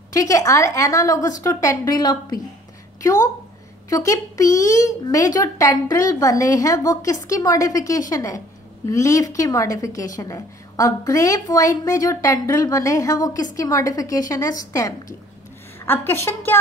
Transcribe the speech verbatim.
ठीक है, are analogous to tendril of P. क्यों? क्योंकि पी में जो टेंड्रिल बने हैं वो किसकी मॉडिफिकेशन है? लीफ की मॉडिफिकेशन है। और ग्रेप वाइन में जो टेंड्रिल बने हैं वो किसकी मॉडिफिकेशन है? स्टेम की। अब क्वेश्चन क्या